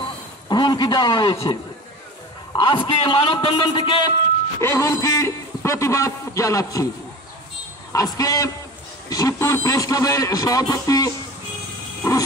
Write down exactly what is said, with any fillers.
হুমকি দেওয়া হয়েছে। আজকে মানববন্ধন থেকে এই হুমকির প্রতিবাদ জানাচ্ছি। আজকে শিবপুর প্রেস ক্লাবের সভাপতি